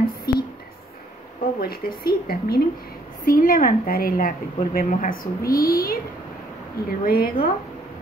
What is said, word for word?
o vueltecitas, miren, sin levantar el lápiz. Volvemos a subir y luego